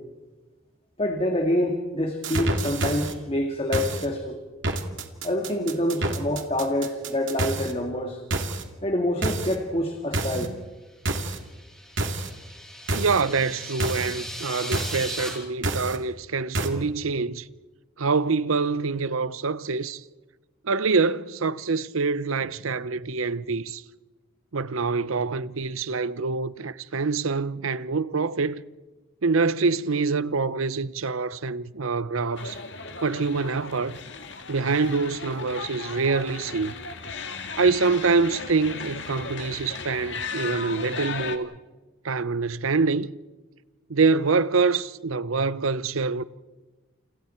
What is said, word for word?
But then again, this speed sometimes makes a life stressful. Everything becomes about targets, deadlines, and numbers, and emotions get pushed aside. Yeah, that's true. And uh, this pressure to meet targets can slowly change how people think about success. Earlier, success felt like stability and peace, but now it often feels like growth, expansion, and more profit. Industries measure progress in charts and uh, graphs, but human effort behind those numbers is rarely seen. I sometimes think if companies spend even a little more time understanding their workers, the work culture would